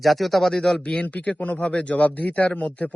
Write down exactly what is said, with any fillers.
জাতীয়তাবাদী দল বিএনপিকে কোনোভাবে জবাবদিহিতার মধ্যে